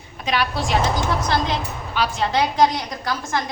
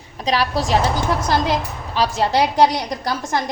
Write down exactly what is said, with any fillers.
अगर आपको ज़्यादा तीखा पसंद है तो आप ज़्यादा ऐड कर लें, अगर कम पसंद है